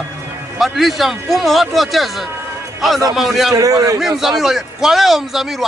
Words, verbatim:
badilisha mfumo, watu wacheze. Hao ndio maoni yangu. Mimi Mzamiru kwa leo Mzamiru